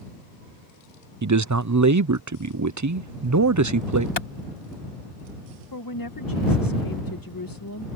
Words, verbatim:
He does not labor to be witty, nor does he play. For whenever Jesus came to Jerusalem,